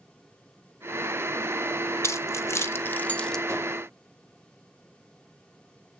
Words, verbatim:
(no speech)